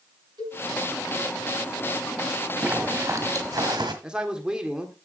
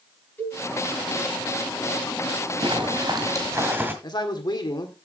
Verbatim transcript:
As I was waiting,